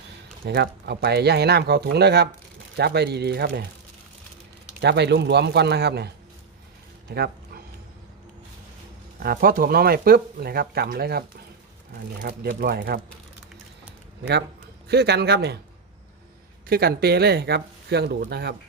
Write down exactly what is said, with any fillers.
นี่ครับเอาไปย่าให้น้ำเข้าถุงนะครับจับไปดีๆครับเนี่ยจับไปรวมๆก่อนนะครับเนี่ยนะครับอ่าพอถ่วมน้องใหม่ปุ๊บนะครับกำเลยครับอันนี้ครับเรียบร้อยครับนะครับคือกันครับเนี่ยคือกันเปเลยครับเครื่องดูดนะครับ